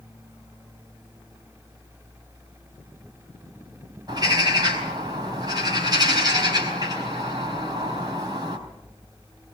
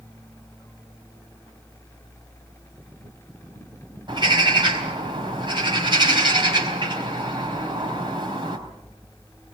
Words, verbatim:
(no speech)